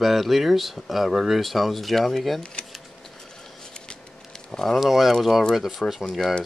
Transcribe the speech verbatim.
Bad Leaders, uh, Rodriguez, Thomas, and Jami again. I don't know why that was all red, the first one, guys.